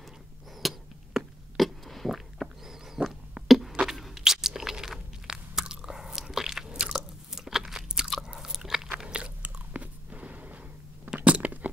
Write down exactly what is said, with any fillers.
(no speech)